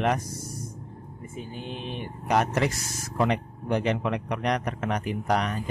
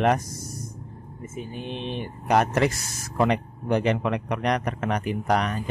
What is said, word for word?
Di sini Catrix konek bagian konektornya terkena tinta.